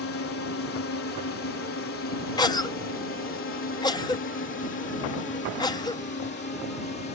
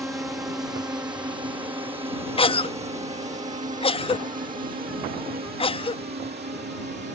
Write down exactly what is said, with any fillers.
(no speech)